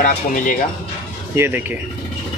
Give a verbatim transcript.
आपको मिलेगा। ये देखिए